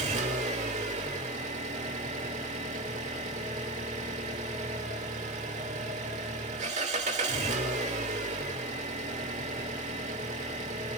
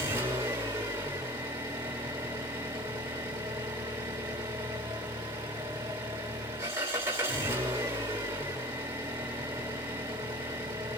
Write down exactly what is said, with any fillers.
(no speech)